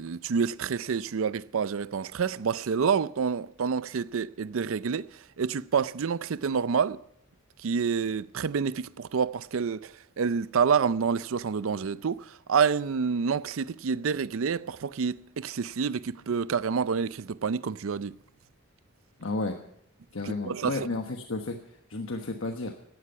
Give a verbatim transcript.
tu es stressé, tu n'arrives pas à gérer ton stress, bah, c'est là où ton, ton anxiété est déréglée et tu passes d'une anxiété normale qui est très bénéfique pour toi parce qu'elle elle t'alarme dans les situations de danger et tout, à une anxiété qui est déréglée, parfois qui est excessive et qui peut carrément donner des crises de panique, comme tu as dit. Ah ouais, Tu vois, carrément. ça, Ouais, c'est- mais en fait, je te le fais, je ne te le fais pas dire.